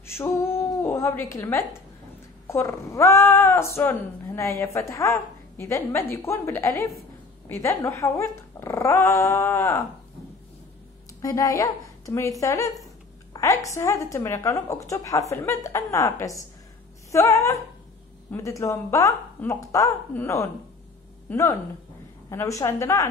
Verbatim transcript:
شو هاولي كلمة كراس هنايا فتحة، إذا المد يكون بالألف، إذا نحوط را. هنايا التمرين الثالث عكس هذا التمرين، قال لهم اكتب حرف المد الناقص. ثع مدت لهم با نقطة نون نون. هنا وش عندنا؟